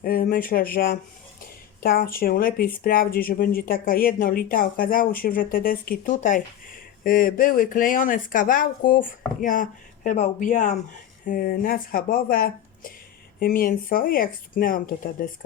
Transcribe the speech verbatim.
myślę, że ta się lepiej sprawdzi, że będzie taka jednolita. Okazało się, że te deski tutaj były klejone z kawałków. Ja chyba ubijałam na schabowe mięso i jak stuknęłam, to ta deska